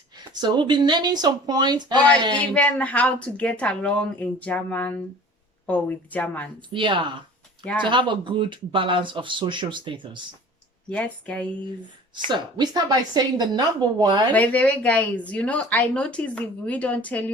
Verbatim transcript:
So we'll be naming some points. Or and... even how to get along in German or with Germans. Yeah. Yeah. To have a good balance of social status. Yes, guys. So we start by saying the number one. By the way, guys, you know, I noticed if we don't tell you